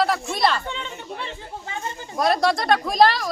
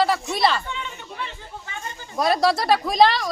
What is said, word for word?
খুইলা ঘরের দরজাটা খুইলা